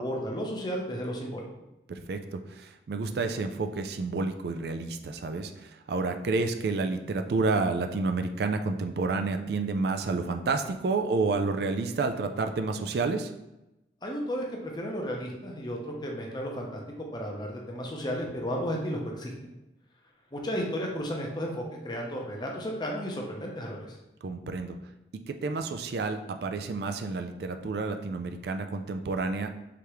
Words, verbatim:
aborda lo social desde lo simbólico. Perfecto. Me gusta ese enfoque simbólico y realista, ¿sabes? Ahora, ¿crees que la literatura latinoamericana contemporánea tiende más a lo fantástico o a lo realista al tratar temas sociales? Hay autores que prefieren lo realista y otros que mezclan lo fantástico para hablar de temas sociales, pero ambos estilos coexisten. Muchas historias cruzan estos enfoques creando relatos cercanos y sorprendentes a la vez. Comprendo. ¿Y qué tema social aparece más en la literatura latinoamericana contemporánea